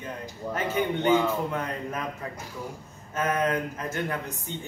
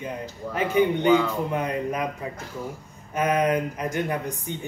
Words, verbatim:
guy. Wow, I came late wow. for my lab practical and I didn't have a seat